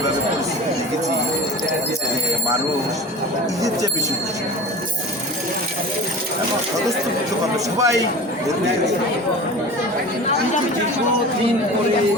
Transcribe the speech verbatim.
পরিস্থিতি দেখেছি মানুষ ঈদের চেয়ে বেশি খুশি এবং স্বতঃস্ফূর্তভাবে সবাই দীর্ঘদিন করে